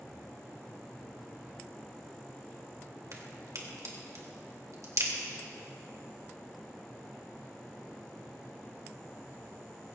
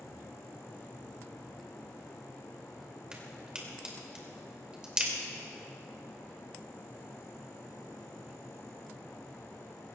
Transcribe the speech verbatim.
(no speech)